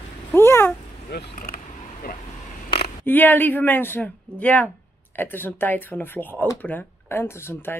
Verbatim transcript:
Ja. Rustig. Kom maar. Ja, lieve mensen. Ja, het is een tijd van een vlog openen. En het is een tijd